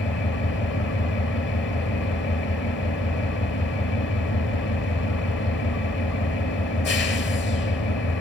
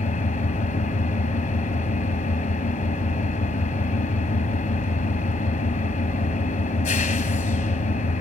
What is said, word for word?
(no speech)